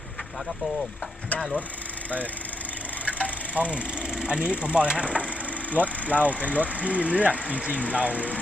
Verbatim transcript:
ฝากระโปรงหน้ารถเปิดห้องอันนี้ผมบอกเลยฮะรถเราเป็นรถที่เลือกจริงๆเรา